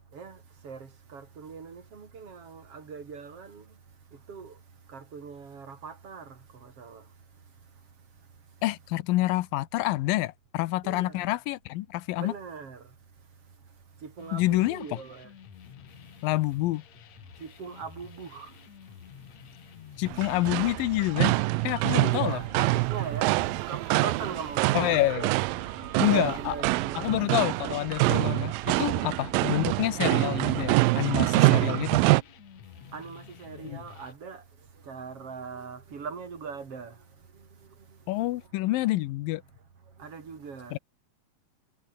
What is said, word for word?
Ya, series kartun di Indonesia mungkin yang agak jalan itu kartunya Rafathar kalau nggak salah. Eh, kartunnya Rafathar ada ya? Rafathar anaknya Iya, Raffi ya kan? Raffi Ahmad. bener. Cipung Abubu Judulnya apa? judulnya. Labubu. Cipung Abubu. Cipung Abubu itu judulnya. Eh, aku baru tahu Iya, loh. iya ya. Suka nonton kamu. Oh iya, iya. Enggak, a- Iya, aku baru tahu kalau ada filmnya. Itu apa? Bentuknya serial gitu ya? Animasi serial gitu. animasi serial ada, secara filmnya juga ada. Oh, filmnya ada juga. Ada juga.